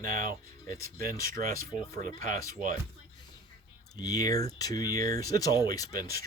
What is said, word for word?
now. It's been stressful for the past, what, year, two years? It's always been stressful.